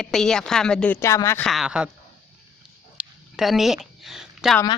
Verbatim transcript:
ตีพามาดูเจ้ามะขาวครับตัวนี้เจ้ามะ